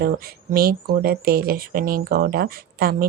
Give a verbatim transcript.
మీకు కూడా తేజస్విని గౌడ తమిళ్